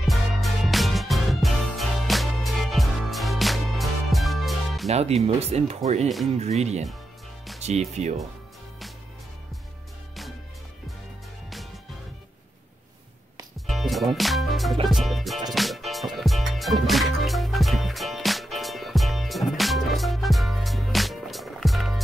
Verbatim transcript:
Now the most important ingredient, G Fuel.